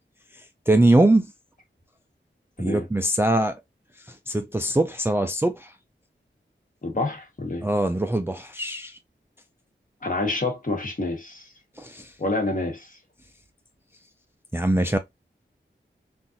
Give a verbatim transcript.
تاني يوم مم. نروح من الساعة ستة الصبح سبعة الصبح. البحر ولا ايه؟ اه نروح البحر. انا عايز شط مفيش ناس، ولا انا ناس. يا عم ماشي.